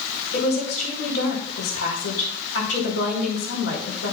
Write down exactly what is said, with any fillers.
It was extremely dark, this passage, after the blinding sunlight of the